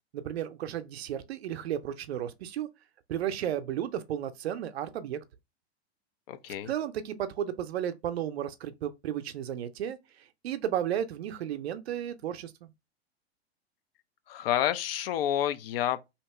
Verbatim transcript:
Например, украшать десерты или хлеб ручной росписью, превращая блюдо в полноценный арт-объект. В Окей. целом, такие подходы позволяют по-новому раскрыть п- привычные занятия и добавляют в них элементы творчества. Хорошо, я